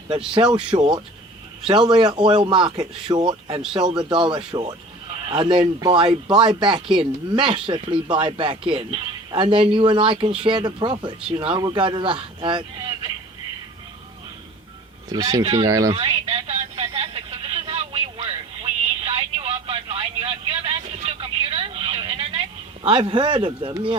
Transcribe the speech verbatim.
that sell short, sell the oil market short and sell the dollar short, and then buy buy back in, massively buy back in, and then you and I can share the profits. You know, we'll go to the uh, to the sinking island. Great, that sounds fantastic. So this is how we work. We sign you up online. You have you have access to a computer, to internet? I've heard of them, yeah.